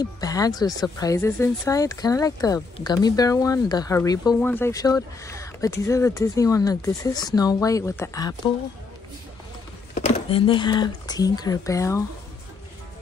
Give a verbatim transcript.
bags with surprises inside, kind of like the gummy bear one, the Haribo ones I've showed, but these are the Disney one. Look, this is Snow White with the apple. Then they have Tinkerbell.